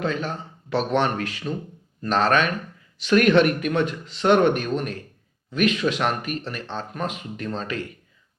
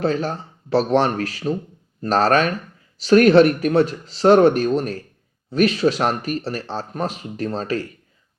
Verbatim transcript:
પહેલાં ભગવાન વિષ્ણુ, નારાયણ, શ્રીહરિ તેમજ સર્વ દેવોને વિશ્વ શાંતિ અને આત્મા શુદ્ધિ માટે